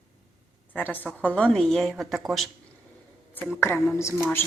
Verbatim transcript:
Зараз охолоне, і я його також цим кремом змажу.